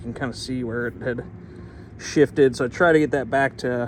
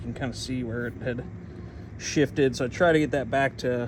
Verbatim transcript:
You can kind of see where it had shifted. So I try to get that back to